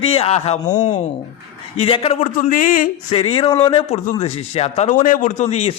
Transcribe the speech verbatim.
ఇది అహము. ఇది ఎక్కడ పుడుతుంది? శరీరంలోనే పుడుతుంది శిష్య, తనువునే పుడుతుంది. ఈ